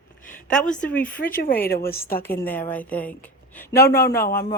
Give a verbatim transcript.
That was the refrigerator was stuck in there, I think. No, no, no, I'm wrong.